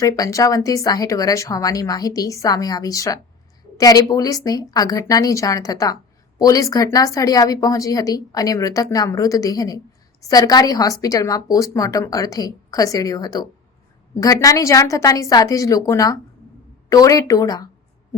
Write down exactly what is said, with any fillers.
ડોક્ટરે પંચાવનથી સાહીઠ વર્ષ હોવાની માહિતી સામે આવી છે। ત્યારે પોલીસને આ ઘટનાની જાણ થતાં પોલીસ ઘટના સ્થળે આવી પહોંચી હતી અને મૃતકના મૃતદેહને સરકારી હોસ્પિટલમાં પોસ્ટમોર્ટમ અર્થે ખસેડ્યો હતો। ઘટનાની જાણ થતાની સાથે જ લોકોના ટોળે ટોળા